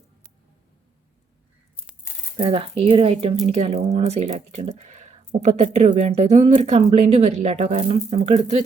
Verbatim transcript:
അപ്പോൾ അതാ ഈ ഒരു ഐറ്റം എനിക്ക് നല്ലോണം സെയിലാക്കിയിട്ടുണ്ട്. മുപ്പത്തെട്ട് രൂപയാണ് കേട്ടോ. ഇതൊന്നും ഒരു കംപ്ലയിൻറ്റ് വരില്ല കേട്ടോ, കാരണം നമുക്ക് എടുത്ത്